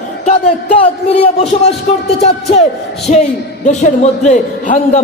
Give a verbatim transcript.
কাঁধে কাঁধ মিলিয়ে বসবাস করতে চাচ্ছে, সেই দেশের মধ্যে হাঙ্গামা